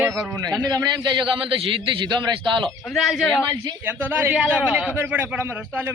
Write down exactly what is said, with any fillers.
તમે તમને એમ કહેજો કે અમને તો સીધી સીધો રસ્તો હાલો ખબર પડે પણ અમે રસ્તો